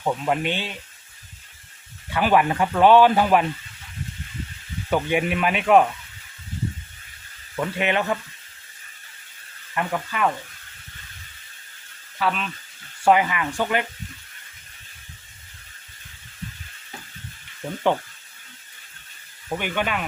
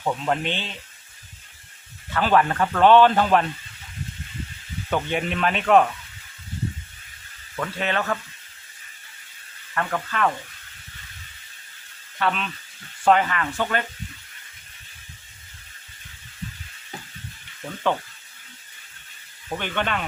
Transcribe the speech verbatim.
ผมวันนี้ทั้งวันนะครับร้อนทั้งวันตกเย็นนี่มานี่ก็ฝนเทแล้วครับทำกับข้าวทำซอยห่างซกเล็กฝนตกผมเองก็นั่ง